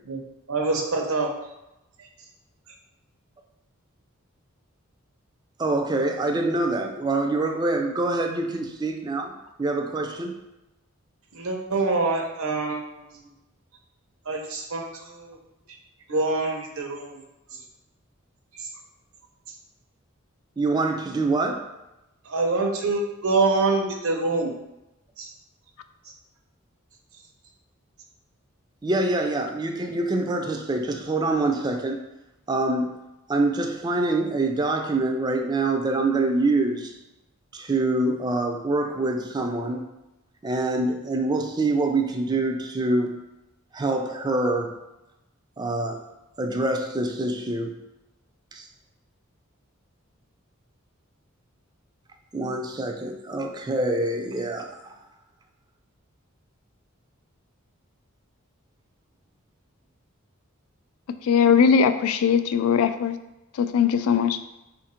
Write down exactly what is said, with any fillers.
I was cut off. Oh, okay. I didn't know that. Well, you were, go ahead. You can speak now. You have a question? No, I, um, I just want to go on with the room. You wanted to do what? I want to go on with the room. Yeah, yeah, yeah. You can you can participate. Just hold on one second. Um, I'm just finding a document right now that I'm going to use to uh, work with someone, and and we'll see what we can do to help her uh, address this issue. One second. Okay, yeah. Okay, I really appreciate your effort, so thank you so much.